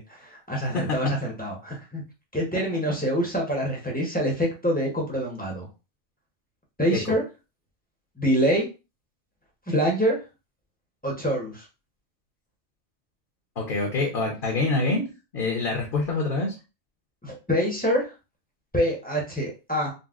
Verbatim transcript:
Has acertado, has acertado. ¿Qué término se usa para referirse al efecto de eco prolongado? ¿Phasor, delay, flanger o chorus? Ok, ok. Again, again. Eh, ¿La respuesta otra vez? Phasor, P H A